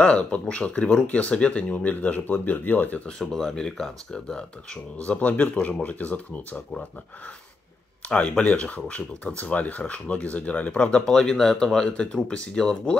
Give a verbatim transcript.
Да, потому что криворукие советы не умели даже пломбир делать, это все было американское, да. Так что за пломбир тоже можете заткнуться аккуратно. А, и балет же хороший был, танцевали хорошо, ноги задирали. Правда, половина этого, этой труппы сидела в ГУЛАГе.